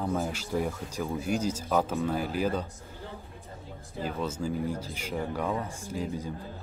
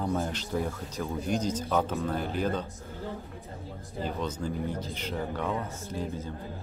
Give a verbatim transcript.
Самое, что я хотел увидеть, атомное ледо, его знаменитейшая гала с лебедем.